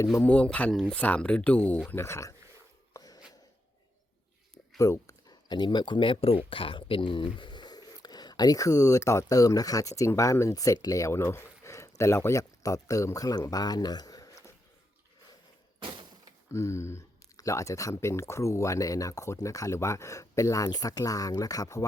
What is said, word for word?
เป็นมะม่วงพันธุ์สามฤดูนะคะปลูกอันนี้คุณแม่ปลูกค่ะเป็นอันนี้คือต่อเติมนะคะจริงๆบ้านมันเสร็จแล้วเนาะแต่เราก็อยากต่อเติมข้างหลังบ้านนะอืมเราอาจจะทำเป็นครัวในอนาคตนะคะหรือว่าเป็นลานซักล้างนะคะเพราะว่า